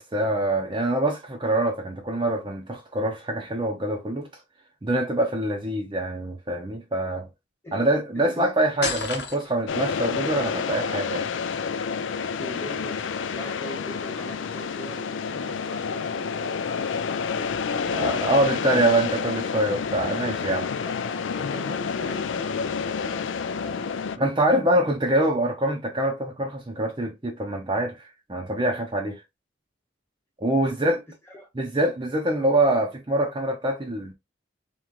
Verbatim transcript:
بس آه، يعني انا بثق في قراراتك. انت كل مره كنت تاخد قرار في حاجه حلوه والجو ده كله، الدنيا بتبقى في اللذيذ يعني، فاهمني؟ ف انا دا- دايس معاك في اي حاجه، ما دام فسحه ونتمشى وكده انا في اي حاجه يعني. اقعد التانية بقى انت كل شويه وبتاع، ماشي يا عم. ما انت عارف بقى، انا كنت جايبها بارقام، انت الكاميرا بتاعتك ارخص من كاميرتي بكتير، طب ما انت عارف، ما انا طبيعي اخاف عليها. وبالذات بالذات بالذات اللي هو في في مره الكاميرا بتاعتي